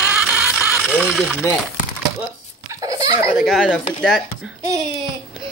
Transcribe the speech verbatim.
Very good mess. Whoops. Sorry about that, guys. I'll fix that.